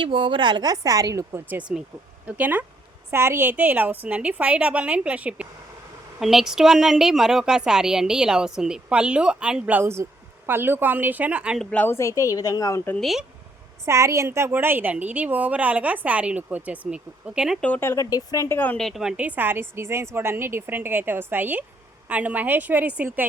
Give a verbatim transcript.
ఓవరాల్గా శారీ లుక్ వచ్చేసి మీకు ఓకేనా. శారీ అయితే ఇలా వస్తుందండి, five double nine plus shipping. Next one అండి మరొక శారీ అండి, ఇలా వస్తుంది పళ్ళు అండ్ బ్లౌజు, పళ్ళు కాంబినేషన్ అండ్ బ్లౌజ్ అయితే ఈ విధంగా ఉంటుంది. శారీ అంతా కూడా ఇదండి, ఇది ఓవరాల్గా శారీ లుక్ వచ్చేసి మీకు ఓకేనా. టోటల్గా డిఫరెంట్గా ఉండేటువంటి శారీస్ డిజైన్స్ కూడా అన్నీ డిఫరెంట్గా అయితే వస్తాయి. And Maheshwari silk